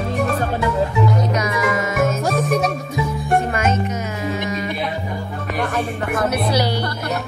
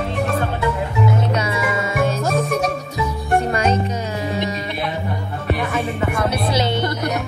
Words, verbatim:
Linis ako ng F B. Hi guys. What is it? Si Michael. Na ano na kami. Slay.